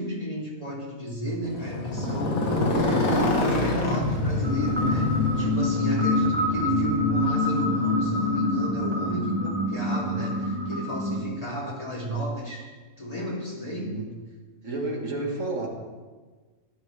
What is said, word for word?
que a gente pode dizer, né, Caio, que são é, rock brasileiro, né? Tipo assim, acredito que aquele filme com o Lázaro Ramos, se eu não me engano, é o homem que copiava, né? Que ele falsificava aquelas notas. Tu lembra disso daí? Já ouvi, já ouvi falar.